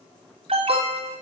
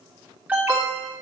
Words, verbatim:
(no speech)